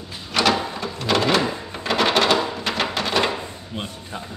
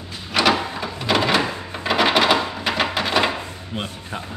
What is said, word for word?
Worth a cut.